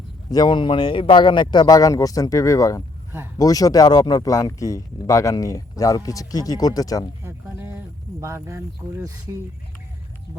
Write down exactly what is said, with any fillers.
যেমন মানে এই বাগান একটা বাগান করছেন, পেঁপে বাগান, ভবিষ্যতে আরো আপনার প্ল্যান কি বাগান নিয়ে, যে আরো কিছু কি কি করতে চান? এখানে বাগান করেছি